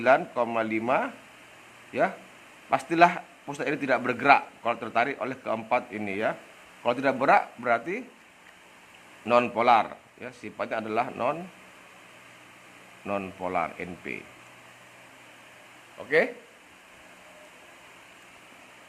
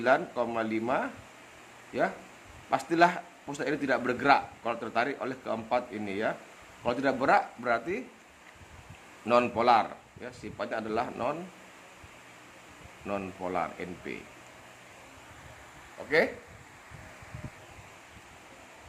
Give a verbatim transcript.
sembilan koma lima, ya. Pastilah pusat ini tidak bergerak kalau tertarik oleh keempat ini, ya. Kalau tidak bergerak berarti non polar, ya. Sifatnya adalah non non polar, N P. Oke.